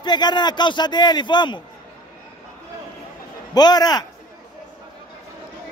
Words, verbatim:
Pegaram na calça dele, vamos! Bora!